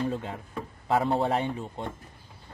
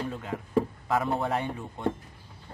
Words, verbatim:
lugar para mawala yung lukot.